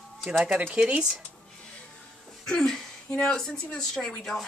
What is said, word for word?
Do you like other kitties? You know, since he was a stray, we don't